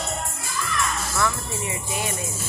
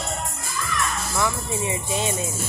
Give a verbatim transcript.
Mama's in here jamming.